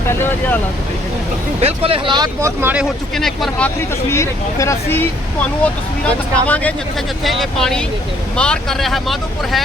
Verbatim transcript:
ਪਹਿਲੇ ਵਜੇ ਹਾਲਾਤ ਬਿਲਕੁਲ ਹਾਲਾਤ ਬਹੁਤ ਮਾੜੇ ਹੋ ਚੁੱਕੇ ਨੇ। ਇੱਕ ਵਾਰ ਆਖਰੀ ਤਸਵੀਰ ਫਿਰ ਅਸੀਂ ਤੁਹਾਨੂੰ ਉਹ ਤਸਵੀਰਾਂ ਦਿਖਾਵਾਂਗੇ ਜਿੱਥੇ ਜਿੱਥੇ ਇਹ ਪਾਣੀ ਮਾਰ ਕਰ ਰਿਹਾ ਹੈ। ਮਾਧੋਪੁਰ ਹੈ